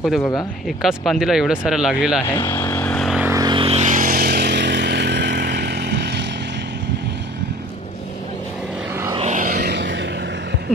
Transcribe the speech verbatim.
होते बघा, एकाच फांदीला एवढं सारं लागलेलं आहे।